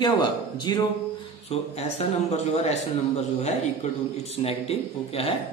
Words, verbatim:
क्या होगा जीरो। सो ऐसा नंबर जो है रैशनल नंबर जो है इक्वल टू इट्स नेगेटिव वो क्या है